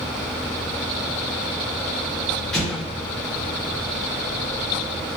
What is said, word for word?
(no speech)